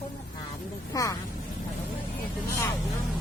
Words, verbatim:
คนมาถามเลยค่ะแต่ก็ไม่เป็นไร